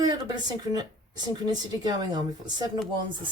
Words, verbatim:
A little bit of synchron synchronicity going on. We've got the Seven of Wands, the